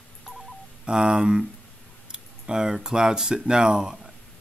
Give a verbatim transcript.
um, our cloud. No,